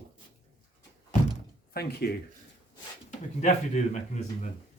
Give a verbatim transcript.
Thank you. We can definitely do the mechanism then.